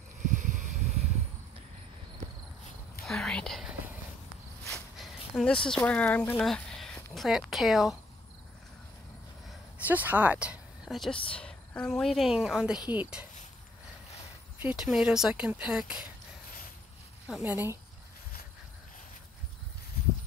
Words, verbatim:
Alright. And this is where I'm gonna plant kale. It's just hot. I just, I'm waiting on the heat. A few tomatoes I can pick. Not many.